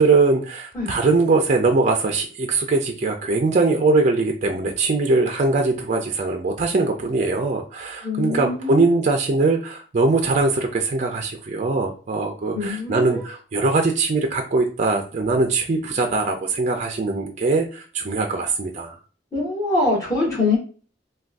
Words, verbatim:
들은 음. 다른 것에 넘어가서 시 익숙해지기가 굉장히 오래 걸리기 때문에 취미를 한 가지 두 가지 이상을 못 하시는 것뿐이에요. 그러니까 음. 본인 자신을 너무 자랑스럽게 생각하시고요. 어 그 음. '나는 여러 가지 취미를 갖고 있다. 나는 취미 부자다.'라고 생각하시는 게 중요할 것 같습니다. 우와. 저의 종